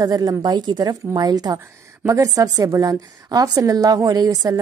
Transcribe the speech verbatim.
सदर लंबाई की तरफ माइल था, मगर सबसे बुलंद। आप सल्लल्लाहु अलैहि वसल्लम